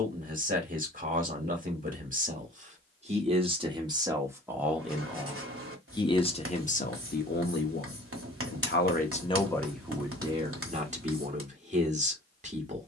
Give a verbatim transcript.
Sultan has set his cause on nothing but himself. He is to himself all in all. He is to himself the only one, and tolerates nobody who would dare not to be one of his people.